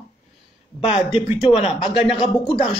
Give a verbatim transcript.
Bah, député, voilà, bah, gagnera beaucoup d'argent.